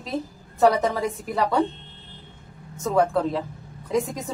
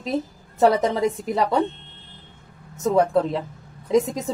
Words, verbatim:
चला तर मग रेसिपीला आपण सुरुवात करूया। रेसिपी